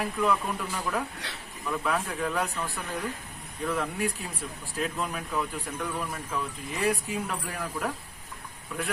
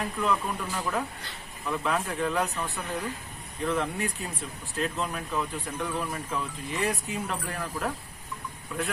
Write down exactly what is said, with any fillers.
బ్యాంకులో అకౌంట్ ఉన్నా కూడా వాళ్ళ బ్యాంకుకి వెళ్లాల్సిన అవసరం లేదు. ఈరోజు అన్ని స్కీమ్స్ స్టేట్ గవర్నమెంట్ కావచ్చు, సెంట్రల్ గవర్నమెంట్ కావచ్చు, ఏ స్కీమ్ డబ్బులైనా కూడా